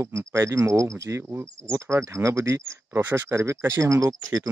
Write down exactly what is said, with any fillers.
पहली मऊ मुझे वो वो थोड़ा ढंगाबदी प्रोसेस करके कैसे हम लोग खेतों